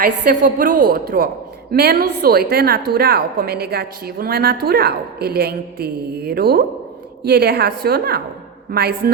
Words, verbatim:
Aí se você for pro outro, ó, menos oito é natural? Como é negativo, não é natural. Ele é inteiro e ele é racional, mas não